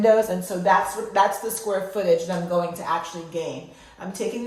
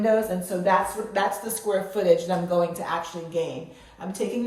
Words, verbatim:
windows, and so that's what that's the square footage that I'm going to actually gain. I'm taking